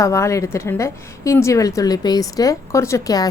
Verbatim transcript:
സവാള എടുത്തിട്ടുണ്ട്, ഇഞ്ചി വെളുത്തുള്ളി പേസ്റ്റ്, കുറച്ച് കാഷ്യൂ